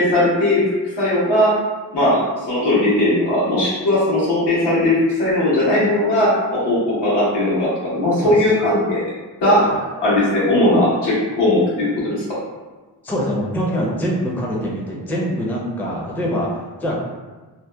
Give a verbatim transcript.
されている副作用が、まあ、その通り出ているのか、もしくはその想定されている副作用じゃないものが、まあ、報告上がっているのかとか、まあ、そういう関係が、あれですね、主なチェック項目ということですか。そうですね、基本的には全部カルテ見て、全部なんか、例えば、じゃあ、